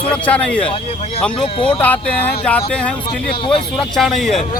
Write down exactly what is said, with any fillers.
सुरक्षा नहीं है। हम लोग कोर्ट आते हैं जाते हैं, उसके लिए कोई सुरक्षा नहीं है।